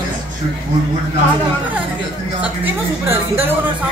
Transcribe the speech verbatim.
சத்தியமா சூப்பரா இருக்கு. இந்த அளவுக்கு